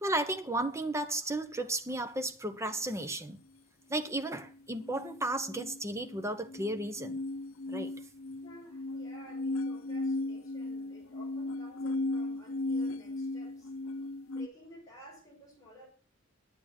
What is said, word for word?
Well, I think one thing that still trips me up is procrastination. Like even important tasks gets delayed without a clear reason, right? Mm, yeah, I mean, procrastination, it often comes up from unclear next steps. Breaking the task into smaller